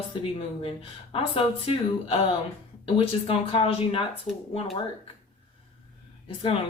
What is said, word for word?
to be moving. Also too, um, which is going to cause you not to want to work. It's going to